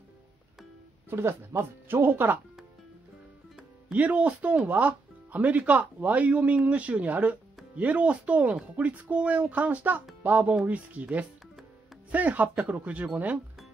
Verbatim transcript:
それではですね、まず情報から。イエローストーンはアメリカ・ワイオミング州にあるイエローストーン国立公園を冠したバーボンウイスキーです。せんはっぴゃくろくじゅうごねん、